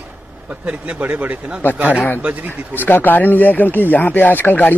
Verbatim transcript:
पत्थर इतने बड़े बड़े थे ना, पत्थर हाँ, बज रही थी थोड़ी। इसका कारण यह है क्योंकि यहाँ पे आजकल गाड़ी